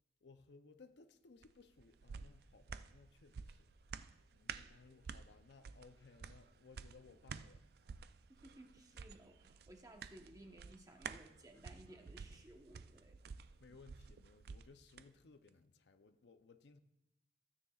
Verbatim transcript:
我喝过，但但这东西不属于啊，那好吧，那确实是。哎，好吧，那 OK， 那我觉得我办了。是的，我下次一定给你想一个简单一点的食物之类的。没问题，没问题。我觉得食物特别难猜，我我我经常。